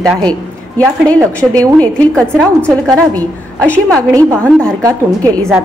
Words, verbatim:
आहे। याकडे लक्ष देऊन येथील कचरा उचल करावी अशी मागणी वाहनधारकातून केली जाते।